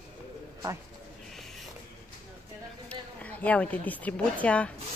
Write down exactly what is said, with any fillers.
Hai. Ia uite, distribuția